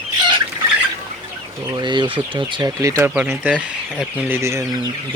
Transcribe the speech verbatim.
তো এই ওষুধটা হচ্ছে এক লিটার পানিতে এক মিলি দিয়ে